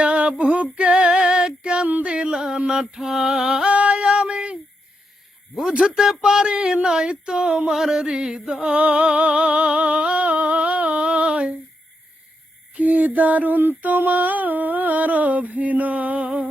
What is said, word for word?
বুকে কান্দিলা না ঠাই আমি বুঝতে পারি নাই তোমার হৃদয় কি দারুণ তোমার অভিনয়।